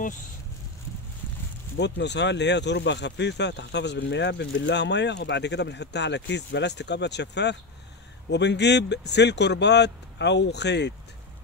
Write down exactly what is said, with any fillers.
بطن صغير اللي هي تربة خفيفة تحتفظ بالمياه، بنبلها مية وبعد كده بنحطها على كيس بلاستيك ابيض شفاف، وبنجيب سلك رباط او خيط